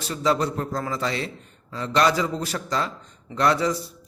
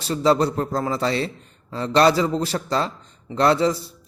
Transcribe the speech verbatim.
सुद्धा भरपूर प्रमाणात आहे. गाजर बघू शकता, गाजर